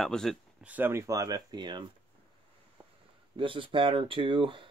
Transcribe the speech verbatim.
That was at seventy-five F P M. This is pattern two.